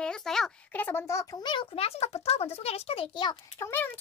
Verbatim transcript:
해줬어요. 그래서 먼저 경매로 구매하신 것부터 먼저 소개를 시켜드릴게요. 경매로는